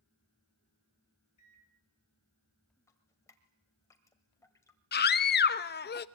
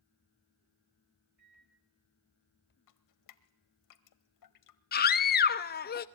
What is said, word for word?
(no speech)